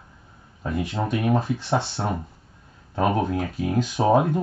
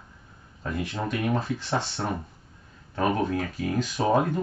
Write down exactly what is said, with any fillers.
A gente não tem nenhuma fixação. Então eu vou vir aqui em sólido,